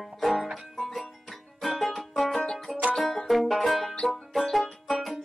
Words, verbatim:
(no speech)